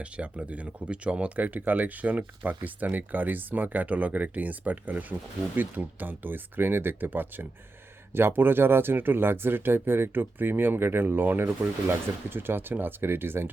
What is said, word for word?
আসছে আপনাদের জন্য খুবই চমৎকার একটি কালেকশন, পাকিস্তানি কারিজমা ক্যাটালগের একটি ইন্সপায়ার্ড কালেকশন, খুবই দুর্দান্ত। স্ক্রিনে দেখতে পাচ্ছেন যে আপুরা যারা আছেন একটু লাক্সারি টাইপের, একটু প্রিমিয়াম গ্রেডের লনের উপর একটু লাক্সারি কিছু চাচ্ছেন, আজকের এই ডিজাইনটা